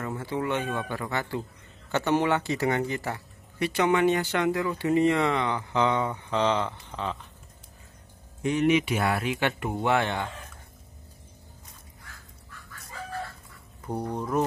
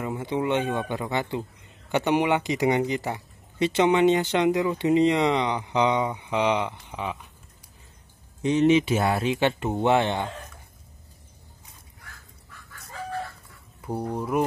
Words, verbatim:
Warahmatullahi wabarakatuh. Ketemu lagi dengan kita Hicomania seantero dunia. Hahaha. Ini di hari kedua ya, burung